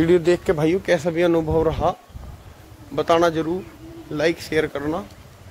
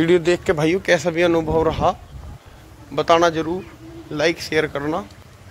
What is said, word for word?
Video देख के भाइयों कैसा भी अनुभव रहा बताना जरूर, लाइक शेयर करना।